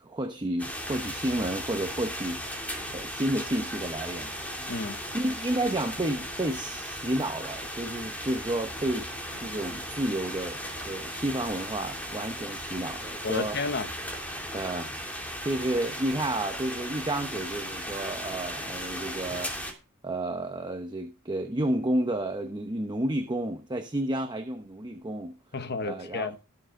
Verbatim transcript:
获取获取新闻或者获取呃新的信息的来源。嗯，应应该讲被被洗脑了，就是就是说被这种自由的呃西方文化完全洗脑了。我的天哪！呃，就是你看啊，就是一张嘴就是说呃呃这个。呃，这个用工的奴隶工，在新疆还用奴隶工，呃、然后